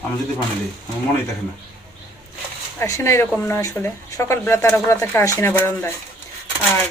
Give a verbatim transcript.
আমি যদি পানি দিই আমার মনেই থাকে না। আসি না এরকম না, আসলে সকালবেলা তাড়াহুড়া থেকে আসি না বারান্দায়। আর